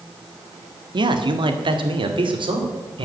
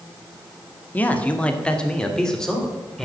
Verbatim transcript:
Yeah, you might fetch me a piece of soil.